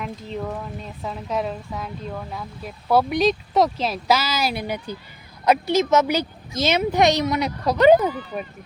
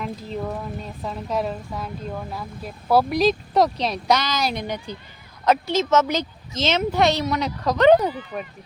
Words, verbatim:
સાંઢીઓ ને શણગારેલ સાંઢીઓ ને આમ કે પબ્લિક તો ક્યાંય તાણ નથી. આટલી પબ્લિક કેમ થાય એ મને ખબર જ નથી પડતી.